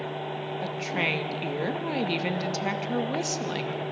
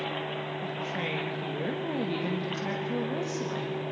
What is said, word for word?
A trained ear might even detect her whistling.